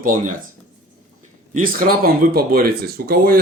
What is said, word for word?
выполнять. И с храпом вы поборетесь. У кого есть